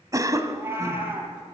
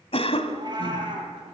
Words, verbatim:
(no speech)